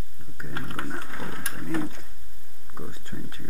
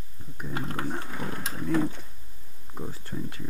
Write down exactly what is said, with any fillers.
Okay, I'm gonna open it. Goes twenty